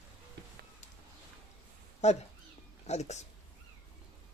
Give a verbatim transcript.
Hadi. Hadi kızım.